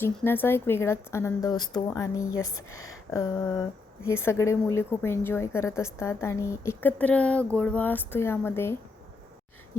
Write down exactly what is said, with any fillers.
जिंकण्याचा एक वेगळाच आनंद असतो. आणि यस, हे सगळे मुले खूप एन्जॉय करत असतात आणि एकत्र गोडवा असतो यामध्ये.